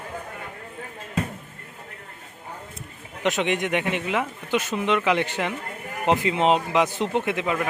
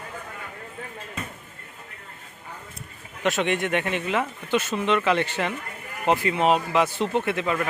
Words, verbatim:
দর্শক এই যে দেখেন এগুলা এত সুন্দর কালেকশন, কফি মগ বা স্যুপও খেতে পারবেন